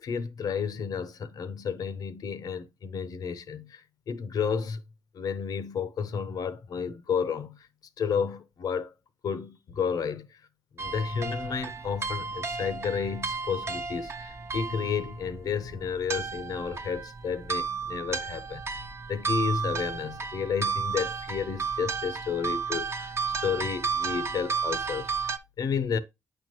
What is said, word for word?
Fear thrives in us- uncertainty and imagination. It grows when we focus on what might go wrong instead of what could go right. The human mind often exaggerates possibilities. We create entire scenarios in our heads that may never happen. The key is awareness, realizing that fear is just a story to story we tell ourselves. When we learn